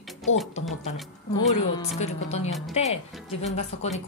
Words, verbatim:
おっと思ったの。ゴールを作ることによって自分がそこに